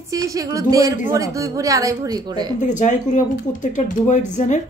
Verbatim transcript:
সেগুলো দেড় ভরি দুই ভরি আড়াই ভরি করে এখন থেকে যাই করি আপু প্রত্যেকটা দুবাই ডিজাইনের